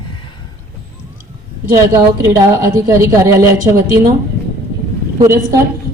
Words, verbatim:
जळगाव क्रीडा अधिकारी कार्यालयाच्या वतीनं पुरस्कार